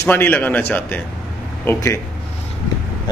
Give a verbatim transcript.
दुश्मनी लगाना चाहते हैं। ओके